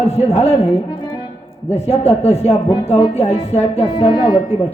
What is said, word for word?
वर्ष झालं नाही, जशा तशा भूमिका होती आईसाहेबच्या सरणावरती बस